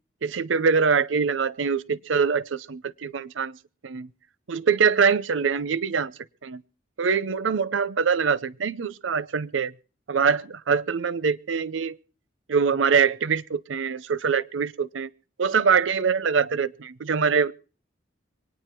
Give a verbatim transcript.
किसी पे भी अगर आरटीआई लगाते हैं, उसके चल अचल संपत्ति को हम जान सकते हैं, उस पे क्या क्राइम चल रहे हैं हम ये भी जान सकते हैं। तो एक मोटा-मोटा हम पता लगा सकते हैं कि उसका आचरण क्या है। अब आज आजकल में हम देखते हैं कि जो हमारे एक्टिविस्ट होते हैं, सोशल एक्टिविस्ट होते हैं, वो सब आरटीआई वगैरह लगाते रहते हैं। कुछ हमारे